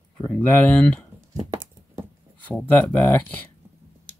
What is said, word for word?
Bring that in, fold that back,